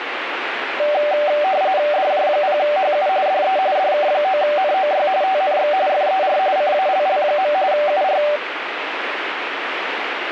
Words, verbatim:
(no speech)